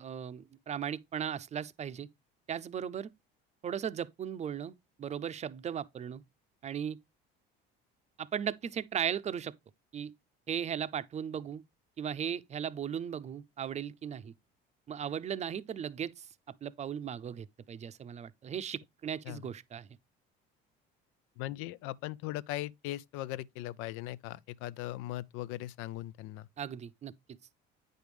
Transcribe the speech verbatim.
अ, प्रामाणिकपणा असलाच पाहिजे. त्याचबरोबर थोडंसं जपून बोलणं, बरोबर शब्द वापरणं आणि आपण नक्कीच हे ट्रायल करू शकतो, की हे ह्याला पाठवून बघू किंवा हे ह्याला बोलून बघू, आवडेल की नाही. मग आवडलं नाही, तर लगेच आपलं पाऊल मागं घेतलं पाहिजे, असं मला वाटतं. हे शिकण्याचीच अच्छा. गोष्ट आहे. म्हणजे आपण थोडं काही टेस्ट वगैरे केलं पाहिजे नाही का? एखादं मत वगैरे सांगून त्यांना. अगदी, नक्कीच.